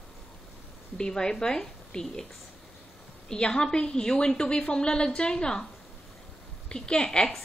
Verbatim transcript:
D Y bye D x. यहाँ पे u into we formula लग जाएगा, ठीक है। x